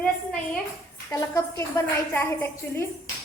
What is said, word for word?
नाहीये, त्याला cup cake बनवायचे आहेत ऍक्च्युली.